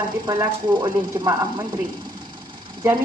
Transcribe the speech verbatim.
Di palaku oleh jemaah menteri. Jaminan